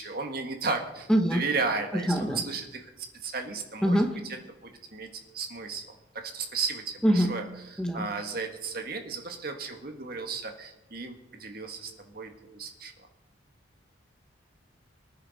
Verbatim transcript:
он мне не так Мгм. доверяет. А если он Да-да. услышит их от специалиста, может Мгм. быть, это будет иметь смысл. Так что спасибо тебе Мгм. большое Да. а, за этот совет и за то, что я вообще выговорился и поделился с тобой, и ты выслушала.